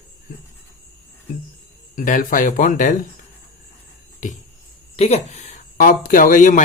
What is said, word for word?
Del five upon del T. ठीक है, अब क्या होगा, ये